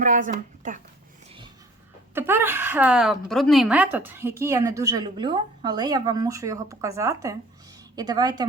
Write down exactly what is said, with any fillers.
разом. Так. Тепер е, брудний метод, який я не дуже люблю, але я вам мушу його показати. І давайте